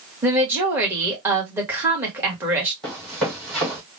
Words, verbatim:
The majority of the comic apparitions